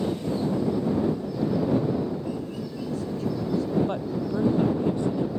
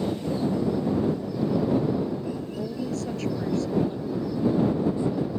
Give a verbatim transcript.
Only such person, but Bertha, hopefully,